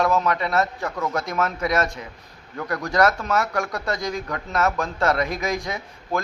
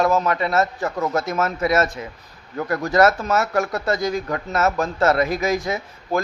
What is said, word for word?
કરવા માટેના ચક્રો ગતિમાન કર્યા છે। જો કે ગુજરાતમાં કલકત્તા જેવી ઘટના બનતા રહી ગઈ છે।